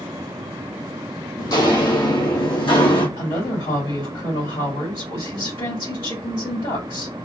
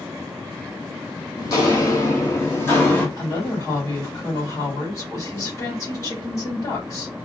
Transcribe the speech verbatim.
Another hobby of Colonel Howard's was his fancy chickens and ducks.